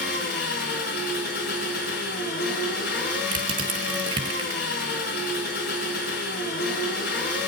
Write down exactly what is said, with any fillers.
(no speech)